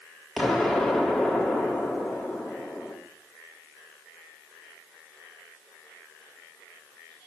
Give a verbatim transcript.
(no speech)